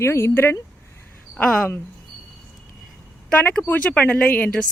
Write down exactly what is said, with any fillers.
இந்திரன் தனக்கு பூஜை பண்ணலை என்று